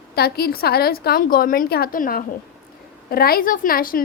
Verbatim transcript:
ताकि सारा काम गवर्नमेंट के हाथों ना हो। Rise of national